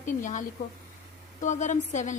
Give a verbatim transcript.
यहाँ लिखो। तो अगर हम सेवन